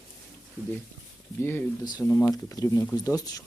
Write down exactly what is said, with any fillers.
туди бігають до свиноматки, потрібно якусь досточку